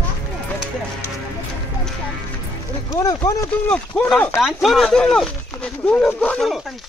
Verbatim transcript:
कौन हो कौन हो तुम लोग कौन हो कौन हो तुम लोग तुम लोग कौन हो